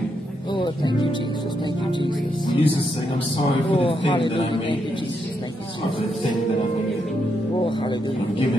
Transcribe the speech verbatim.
Oh, thank you, Jesus. Thank you, Jesus. Jesus saying, I'm sorry for oh, the thing that I made. Thank you, Jesus. Thank you, Jesus. Sorry for the thing that I made. Oh, hallelujah.